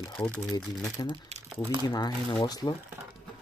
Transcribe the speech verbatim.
الحوض، وهي دي المكنة، وبيجي معاها هنا وصلة